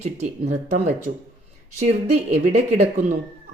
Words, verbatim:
ചുറ്റി നൃത്തം വച്ചു. ഷിർദി എവിടെ കിടക്കുന്നു?